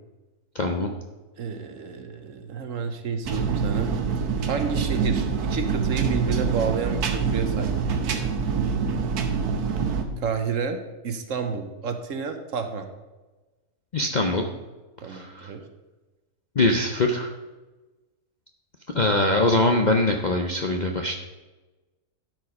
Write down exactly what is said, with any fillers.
Tamam. Ee, hemen şey sorayım sana. Hangi şehir iki kıtayı birbirine bağlayan bir köprüye sahip? Kahire, İstanbul, Atina, Tahran. İstanbul. Tamamdır. bir sıfır. Ee, o zaman ben de kolay bir soruyla başlayayım.